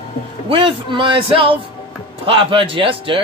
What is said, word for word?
with myself, Papa Jester.